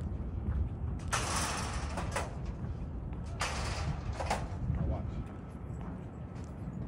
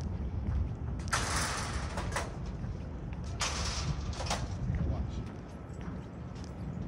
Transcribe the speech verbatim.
(no speech)